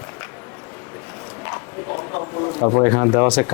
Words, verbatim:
তারপর এখানে দেওয়া আছে